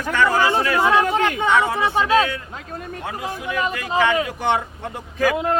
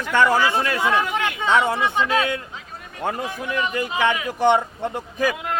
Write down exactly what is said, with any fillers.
তার অনশনের তার অনশনের অনশনের যেই কার্যকর পদক্ষেপ